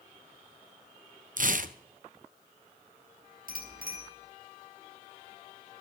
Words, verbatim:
(no speech)